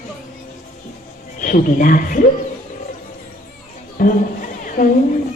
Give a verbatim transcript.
Su gilafin?